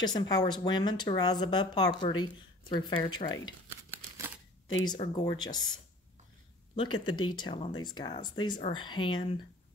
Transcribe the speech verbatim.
just empowers women to rise above poverty through fair trade. These are gorgeous. Look at the detail on these guys. These are hand